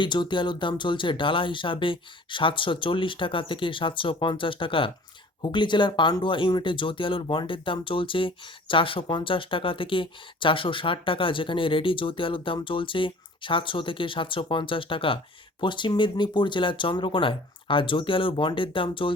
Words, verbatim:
এই জ্যোতি আলুর দাম চলছে ডালা হিসাবে সাতশো চল্লিশ টাকা থেকে সাতশো পঞ্চাশ টাকা। হুগলি জেলার পান্ডুয়া ইউনিটে জ্যোতি আলুর বন্ডের দাম চলছে চারশো পঞ্চাশ টাকা থেকে চারশো ষাট টাকা, যেখানে রেডি জ্যোতি আলুর দাম চলছে সাতশো থেকে সাতশো পঞ্চাশ টাকা। পশ্চিম মেদিনীপুর জেলার চন্দ্রকোনায় আর জ্যোতি আলুর বন্ডের দাম চলছে